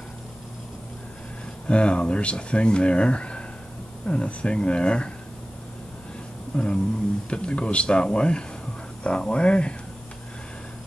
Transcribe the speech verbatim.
Now there's a thing there and a thing there, and a bit that goes that way, that way,